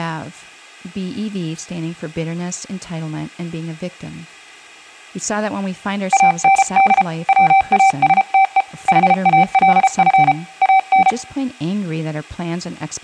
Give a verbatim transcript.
have B E V standing for bitterness, entitlement, and being a victim. We saw that when we find ourselves upset with life or a person, offended or miffed about something, or just plain angry that our plans and expectations